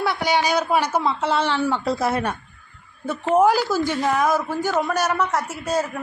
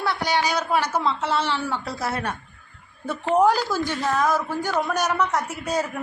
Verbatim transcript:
மக்களே அனைவருக்கும் வணக்கம். மக்களால் நான் மக்களுக்காக. நான் இந்த கோழி குஞ்சுங்க ஒரு குஞ்சு ரொம்ப நேரமாக கத்திக்கிட்டே இருக்குன்னு